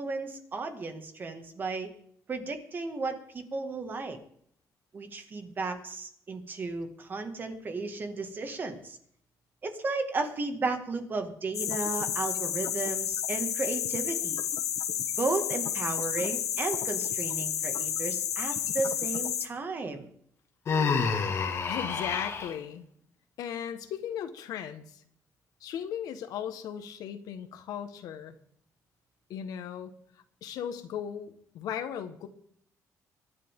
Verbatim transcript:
influence audience trends by predicting what people will like, which feedbacks into content creation decisions. It's like a feedback loop of data, algorithms, and creativity, both empowering and constraining creators at the same time. Exactly. And speaking of trends, streaming is also shaping culture. You know, shows go viral gl-